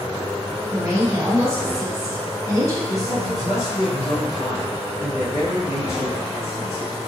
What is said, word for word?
Rain had almost ceased, and introduced subjects must be observed and their very nature and sensitive.